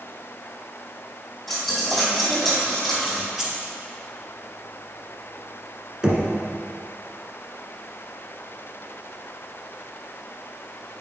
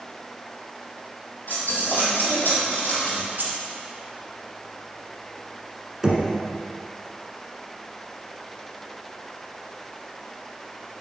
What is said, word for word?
(no speech)